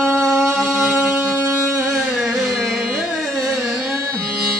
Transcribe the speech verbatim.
(no speech)